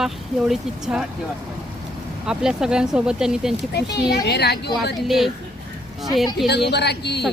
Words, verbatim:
एवढीच इच्छा. आपल्या सगळ्यांसोबत त्यांनी त्यांची खुशी वाटली, शेअर केली.